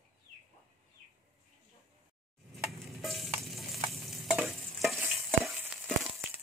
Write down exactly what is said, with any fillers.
(no speech)